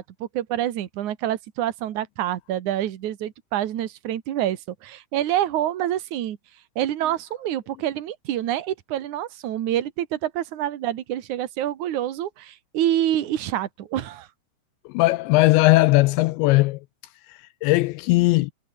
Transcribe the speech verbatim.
Porque, por exemplo, naquela situação da carta das dezoito páginas de frente e verso, ele errou, mas assim, ele não assumiu, porque ele mentiu, né? E tipo, ele não assume, ele tem tanta personalidade que ele chega a ser orgulhoso e, e chato. Mas, mas a realidade, sabe qual é? É que